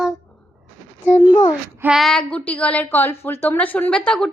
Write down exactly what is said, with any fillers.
হ্যাঁ গুটি গলের কল ফুল, তোমরা শুনবে তো?